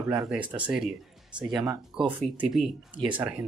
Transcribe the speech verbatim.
hablar de esta serie. Se llama Coffee T V y es argentina.